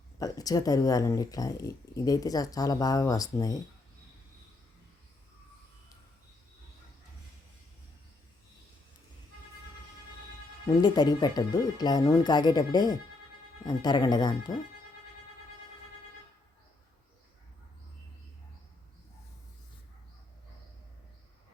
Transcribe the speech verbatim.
పచ్చిగా తరుగుదాలండి. ఇట్లా ఇదైతే చాలా బాగా వస్తున్నాయి. ముందే తరిగి పెట్టద్దు, ఇట్లా నూనె కాగేటప్పుడే తరగండి దాంతో.